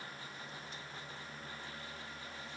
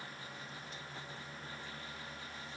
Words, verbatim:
(no speech)